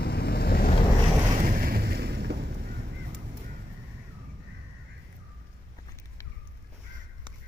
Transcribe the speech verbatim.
(no speech)